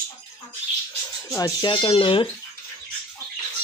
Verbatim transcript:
आज क्या करना है?